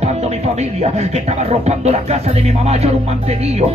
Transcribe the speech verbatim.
mi familia, que estaba rompando la casa de mi mamá. Yo era un mantenido.